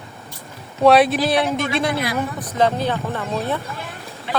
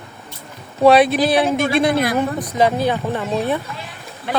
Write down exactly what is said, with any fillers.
Why gini yang di gina ni bungkus lah ni aku namonya.